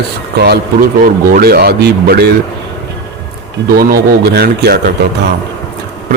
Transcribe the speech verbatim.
कालपुरुष और घोड़े आदि बड़े दोनों को ग्रहण किया करता था।